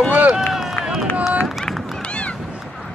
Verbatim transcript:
Jongen!